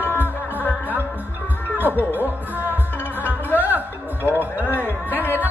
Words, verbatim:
ครับโอ้โหเออโอ้โหเอ้ย